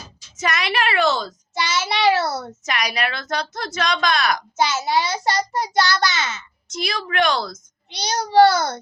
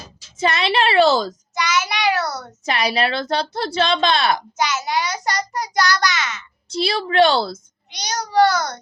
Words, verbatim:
China rose China rose China rose অর্থ জবা China rose অর্থ জবা টিউব রোজ টিউব রোজ